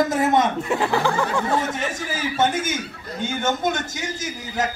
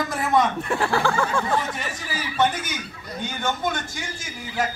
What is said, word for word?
రెహమాన్ నువ్వు చేసిన ఈ పనికి నీ రొమ్ములు చీల్చి నీ